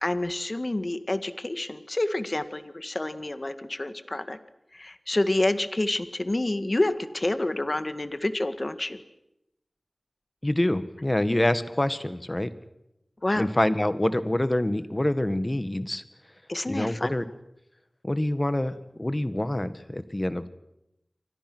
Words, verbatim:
I'm assuming the education, say for example, you were selling me a life insurance product. So the education to me, you have to tailor it around an individual, don't you? You do. Yeah, you ask questions, right? And Wow, find out what are what are their nee what are their needs, isn't you that know, what fun? are what do you wanna what do you want at the end of